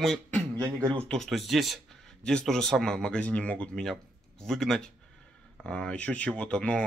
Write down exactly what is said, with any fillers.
Мы, я не говорю то, что здесь, здесь то же самое, в магазине могут меня выгнать, а, еще чего-то, но